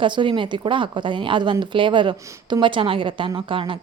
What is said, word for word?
ಕಸೂರಿ ಮೇಥಿ ಕೂಡ ಹಾಕ್ಕೋತಾ ಇದ್ದೀನಿ. ಅದು ಒಂದು ಫ್ಲೇವರ್ ತುಂಬ ಚೆನ್ನಾಗಿರುತ್ತೆ ಅನ್ನೋ ಕಾರಣಕ್ಕೆ.